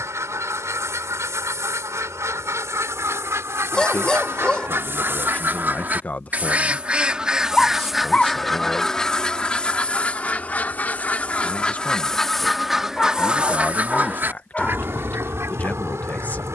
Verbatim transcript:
I forgot the phone. Just one. You got an artifact. The general takes some.